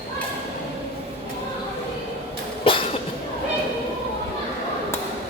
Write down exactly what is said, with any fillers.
(no speech)